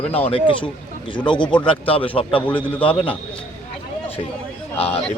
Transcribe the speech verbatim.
হবে না, অনেক কিছু কিছুটাও গোপন রাখতে হবে, সবটা বলে দিলে তো হবে না সেই। আর